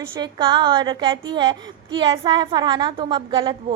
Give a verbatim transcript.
शेख का और कहती है कि ऐसा है फरहाना, तुम अब गलत बोल